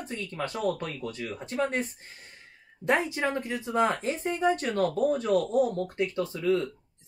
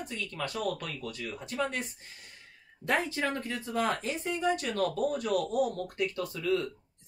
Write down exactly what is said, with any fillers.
次行きましょう。問いごじゅうはちばんです。だいいち欄の記述は、衛星外注の傍受を目的とする